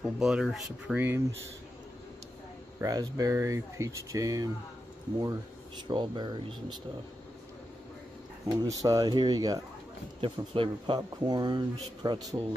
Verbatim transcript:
Butter Supremes, raspberry, peach jam, more strawberries and stuff. On this side here you got different flavored popcorns, pretzels.